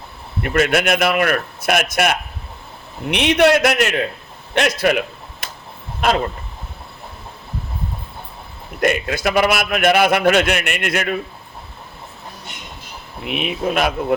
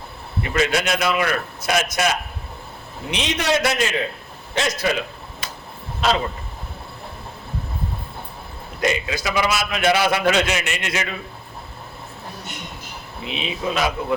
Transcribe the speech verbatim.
ఇప్పుడు యుద్ధం చేద్దాం అనుకున్నాడు. చా చా నీతో యుద్ధం చేయడు బెస్ట్ ఫెలో అనుకుంటాడు. అంటే కృష్ణ పరమాత్మ జరాసంధుడు వచ్చాడు, ఏం చేశాడు? నీకు నాకు